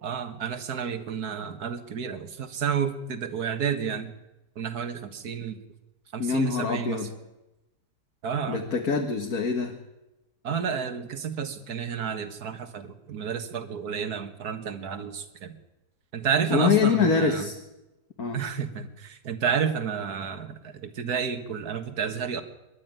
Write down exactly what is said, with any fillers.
اه انا في ثانوي كنا عدد كبير، في في ثانوي وابتدا- واعدادي يعني كنا حوالي خمسين، يا خمسين ل نهار سبعين مثلا. ابيض، ده اه التكدس ده ايه ده؟ اه لا الكثافة السكانية هنا عالية بصراحة، فالمدارس برضو قليلة مقارنة بعدد السكان. انت عارف انا وهي دي اصلا مدارس. اه. انت عارف انا ابتدائي كل انا كنت ازهري